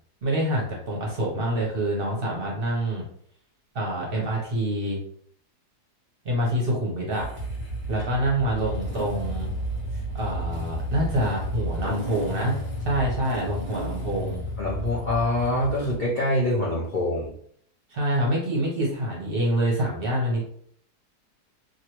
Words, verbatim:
ไม่ได้ห่างจากตรงอโศกมากเลยคือน้องสามารถนั่งเอ่อ เอ็ม อาร์ ที เอ็ม อาร์ ที สุขุมวิทอะแล้วก็นั่งมาลงตรงเอ่อน่าจะหัวลำโพงนะใช่ใช่ลงหัวลำโพงหัวลำโพงอ๋อก็คือใกล้ๆเลยหัวลำโพงใช่ครับไม่กี่ไม่กี่สถานีเองเลยสามย่านอันนี้